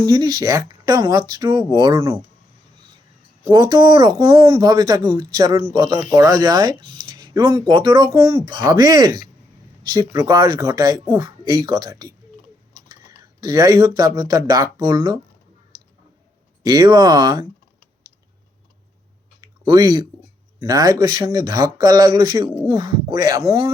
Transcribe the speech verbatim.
জিনিস একটা মাত্র বর্ণ কত রকমভাবে তাকে উচ্চারণ কথা করা যায় এবং কত রকম ভাবের সে প্রকাশ ঘটায়। উফ, এই কথাটি তো যাই হোক, তারপর তার ডাক পড়ল এবং ওই নায়কের সঙ্গে ধাক্কা লাগলো। সে উফ করে এমন